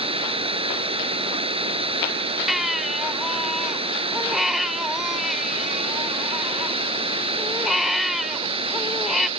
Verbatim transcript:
(no speech)